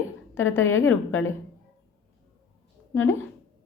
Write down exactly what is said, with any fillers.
ತರತರಿಯಾಗಿ ರುಬ್ಕೊಳ್ಳಿ ನೋಡಿ.